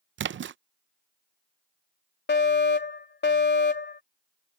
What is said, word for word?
(no speech)